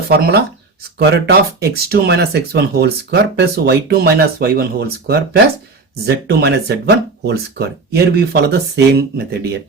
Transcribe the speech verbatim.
formula square root of x two minus x one whole square plus y two minus y one whole square plus z two minus z one whole square. Here we follow the same method here.